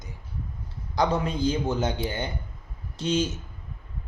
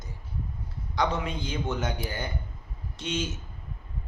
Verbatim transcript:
अब हमें ये बोला गया है कि